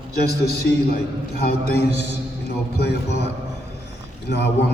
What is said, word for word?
just to see like how things, you know, play apart. You know, I want